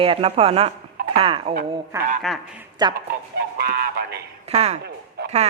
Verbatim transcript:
แปดนะพ่อเนาะค่ะโอ้ค่ะค่ะจับออกมาป่ะนี่ค่ะค่ะ